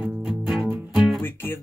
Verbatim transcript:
We give